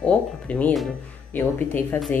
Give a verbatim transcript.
o comprimido, eu optei fazer